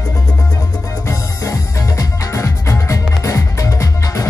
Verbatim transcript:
(no speech)